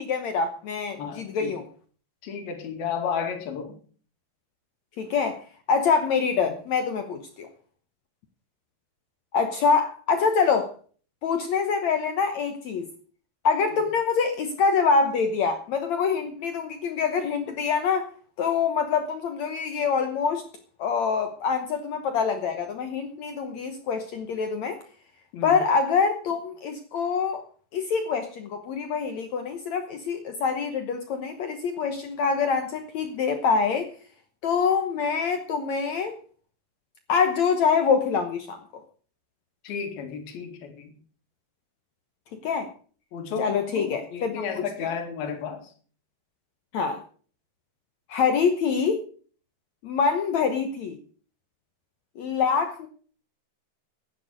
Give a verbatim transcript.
ठीक है मेरा, मैं हाँ जीत गई हूँ। ठीक, ठीक है ठीक है, अब आगे चलो। ठीक है। अच्छा अब मेरी टर्न, मैं तुम्हें पूछती हूँ। अच्छा अच्छा चलो, पूछने से पहले ना एक चीज, अगर तुमने मुझे इसका जवाब दे दिया, मैं तुम्हें कोई हिंट नहीं दूंगी, क्योंकि अगर हिंट दिया ना तो मतलब तुम समझोगे ये ऑलमोस्ट आंसर तुम्हें पता लग जाएगा, तो मैं हिंट नहीं दूंगी इस क्वेश्चन के लिए तुम्हें। पर हम्म अगर तुम इसको, इसी क्वेश्चन को, पूरी पहेली को नहीं, सिर्फ इसी सारी रिडल्स को नहीं, पर इसी क्वेश्चन का अगर आंसर ठीक दे पाए तो मैं तुम्हें आज जो चाहे वो खिलाऊंगी शाम को। ठीक है जी, ठीक है जी, ठीक है। पूछो चलो पूछो, ठीक है, फिर देखिए मैं ऐसा पूछती क्या हूँ। है तुम्हारे पास। हाँ। हरी थी, मन भरी थी, लाख